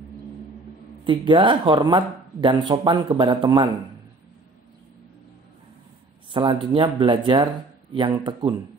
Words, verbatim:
Tiga, hormat dan sopan kepada teman. Selanjutnya, belajar yang tekun.